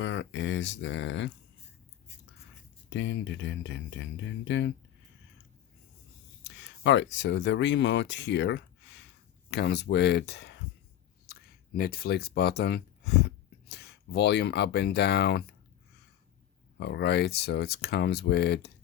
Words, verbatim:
Where is the dun, dun, dun, dun, dun, dun, dun. All right, so the remote here comes with Netflix button, volume up and down. All right, so it comes with